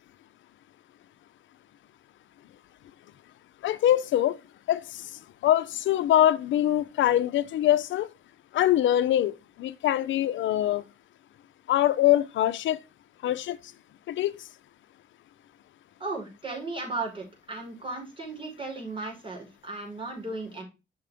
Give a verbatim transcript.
I think so. It's also about being kinder to yourself. I'm learning we can be uh, our own harshest, harshest critics. Oh, tell me about it. I'm constantly telling myself I am not doing it.